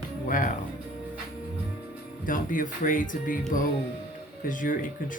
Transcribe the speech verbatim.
Wow. Don't be afraid to be bold because you're in control.